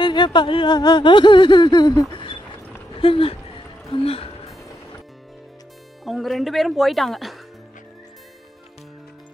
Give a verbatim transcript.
되게 빨라. அம்மா அவங்க ரெண்டு பேரும் போயிட்டாங்க.